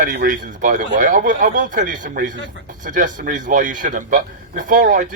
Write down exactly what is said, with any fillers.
Many reasons, by the way. I will, I will tell you some reasons, suggest some reasons why you shouldn't. But before I do